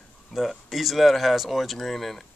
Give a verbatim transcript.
The each letter has orange and green in it.